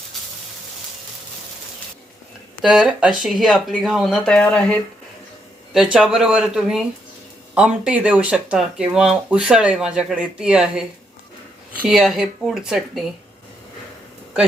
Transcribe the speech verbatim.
तर अशी ही आपली घावणं तयार आहेत. त्याच्याबरोबर तुम्ही आमटी देऊ शकता किंवा उसळ आहे माझ्याकडे ती आहे. ही आहे पूड चटणी.